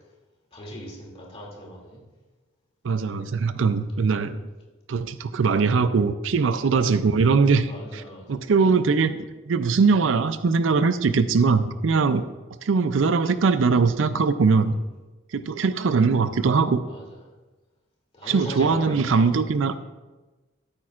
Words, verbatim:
방식이 있으니까 타란티노만의. 맞아 맞아. 약간 맨날 더티 토크 많이 하고 피 막 쏟아지고 이런 게 맞아. 어떻게 보면 되게 이게 무슨 영화야 싶은 생각을 할 수도 있겠지만 그냥 어떻게 보면 그 사람의 색깔이다라고 생각하고 보면 그게 또 캐릭터가 되는 것 같기도 하고. 맞아. 혹시 다른 뭐 좋아하는 사람들이 감독이나